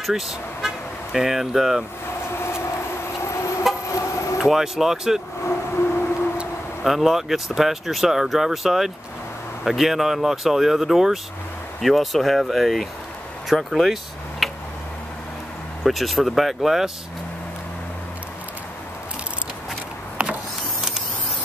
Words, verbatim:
batteries, and um, twice locks it. Unlock gets the passenger side or driver's side. Again, unlocks all the other doors. You also have a trunk release, which is for the back glass.